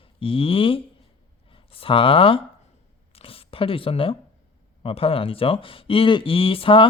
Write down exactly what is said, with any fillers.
이, 사, 팔도 있었나요? 아, 팔은 아니죠. 일, 이, 사,